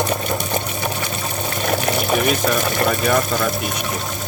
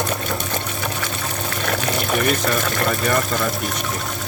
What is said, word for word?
Дивіться з радіатора пічки.